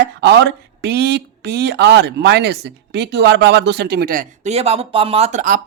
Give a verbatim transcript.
और P P R minus P Q R बराबर दो सेंटीमीटर है। तो ये बाबू मात्र आप